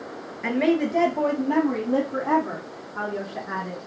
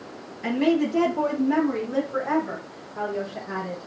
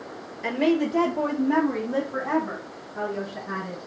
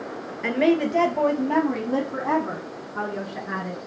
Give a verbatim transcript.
And may the dead boy's memory live forever, Alyosha added.